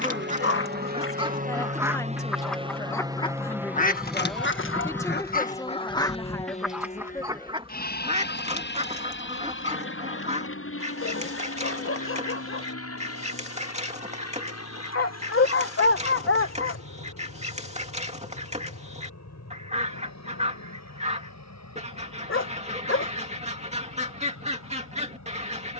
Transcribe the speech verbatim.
food, and we spent that at the pine table for a hundred years ago. We took it personally hard in the higher branches of hickory.